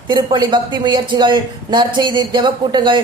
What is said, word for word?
திருப்பலி பக்தி முயற்சிகள், நற்செய்தி ஜெபக்கூட்டங்கள்,